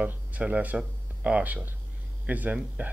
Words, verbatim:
ثلاثة عشر. إذن